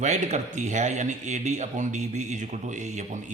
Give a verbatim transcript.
Divide करती है, यानी A D upon D B is equal to A E upon E.